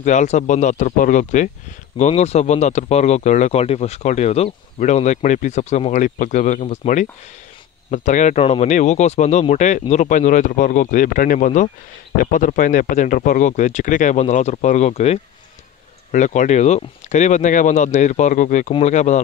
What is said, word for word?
ಹಾಲು ಸೊಪ್ಪು ಬಂದು ಹತ್ತು ರೂಪಾಯಿವರೆಗೆ ಹೋಗ್ತೀವಿ. ಗೋಂಗೂರು ಸೊಪ್ಪು ಬಂದು ಹತ್ತು ರೂಪಾಯಿವರೆಗೆ ಹೋಗ್ತೀವಿ. ಒಳ್ಳೆ ಕ್ವಾಲಿಟಿ, ಫಸ್ಟ್ ಕ್ವಾಲಿಟಿ ಇರೋದು. ವಿಡಿಯೋ ಒಂದು ಲೈಕ್ ಮಾಡಿ, ಪ್ಲೀಸ್ ಸಬ್ಸ್ಕ್ರೈಬ್ ಮಾಡಿ, ಪಕ್ಕದ ಮಿಸ್ ಮಾಡಿ. ಮತ್ತು ತರಕಾರಿ ತೊಗೊಂಡು ಬನ್ನಿ. ಹೂಕೋಸು ಬಂದು ಮೂಟೆ ನೂರು ರೂಪಾಯಿ ನೂರೈವತ್ತು ರೂಪಾಯಿವರೆಗೆ ಹೋಗ್ತೀವಿ. ಬಟಾಣಿ ಬಂದು ಎಪ್ಪತ್ತು ರೂಪಾಯಿಂದ ಎಪ್ಪತ್ತೆಂಟು ರೂಪಾಯಿವರೆಗೆ ಹೋಗ್ತೀವಿ. ಚಿಕ್ಕಡಿಕಾಯಿ ಬಂದು ನಲ್ವತ್ತು ರೂಪಾಯಿವರೆಗೆ ಹೋಗ್ತೀವಿ. ಒಳ್ಳೆ ಕ್ವಾಲಿಟಿ ಇದು. ಕರಿ ಬದನೆಕಾಯಿ ಬಂದು ಹದಿನೈದು ರೂಪಾಯಿವರೆಗೆ ಹೋಗ್ತೀವಿ. ಕುಂಬಳಕಾಯಿ ಬಂದು